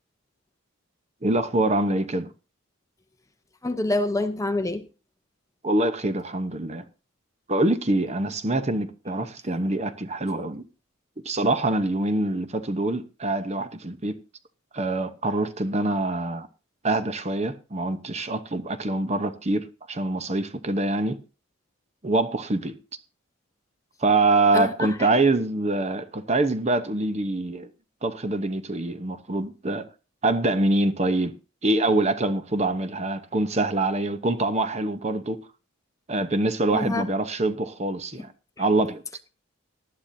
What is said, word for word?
ايه الاخبار؟ عامله ايه كده؟ الحمد لله. والله انت عامل ايه؟ والله بخير الحمد لله. بقول لك ايه، انا سمعت انك بتعرفي تعملي اكل حلو قوي. بصراحه انا اليومين اللي فاتوا دول قاعد لوحدي في البيت. آه قررت ان انا اهدى شويه، ما كنتش اطلب اكل من بره كتير عشان المصاريف وكده يعني، واطبخ في البيت. اهم فكنت حاجه. عايز آه كنت عايزك بقى تقولي لي الطبخ ده دنيته ايه المفروض. ابدا منين؟ طيب ايه اول اكله المفروض اعملها تكون سهله عليا ويكون طعمها حلو برضه؟ آه، بالنسبة لواحد ما اها بيعرفش يطبخ خالص يعني على الأبيض.